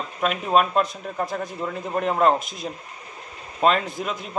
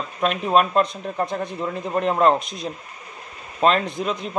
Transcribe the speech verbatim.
twenty one পার্সেন্টের কাছাকাছি ধরে নিতে পারি আমরা অক্সিজেন, পয়েন্ট জিরো থ্রি